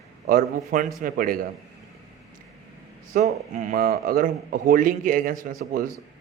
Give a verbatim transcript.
और वो फंड्स में पड़ेगा। सो so, अगर हम होल्डिंग के अगेंस्ट में सपोज